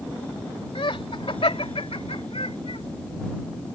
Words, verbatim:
(no speech)